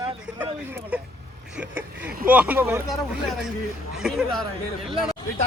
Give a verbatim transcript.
போகாம